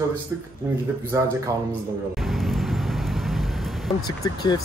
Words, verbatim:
çalıştık. Şimdi gidip güzelce karnımızı doyuralım. Çıktık K F